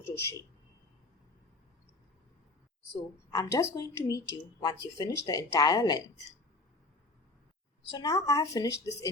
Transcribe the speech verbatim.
crochet. So I'm just going to meet you once you finish the entire length. So now I have finished this